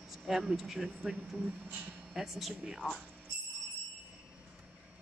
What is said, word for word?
，M 就是分钟，S 是秒。